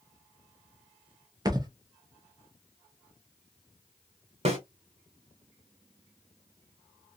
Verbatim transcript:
(no speech)